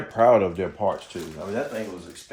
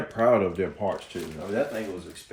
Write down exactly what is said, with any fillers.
proud of their parts too. I mean, that thing was expensive.